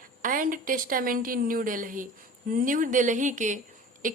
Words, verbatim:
and testament in new Delhi new Delhi के एक